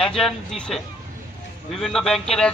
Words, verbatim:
agent দিছে, বিভিন্ন ব্যাংকের